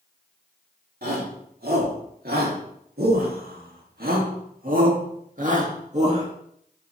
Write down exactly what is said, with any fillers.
(no speech)